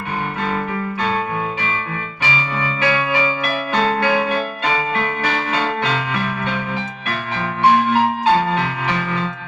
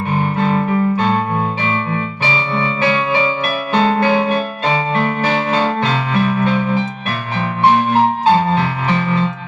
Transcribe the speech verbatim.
(no speech)